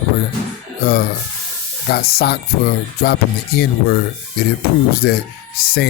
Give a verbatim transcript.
for uh, got socked for dropping the N word, that it proves that saying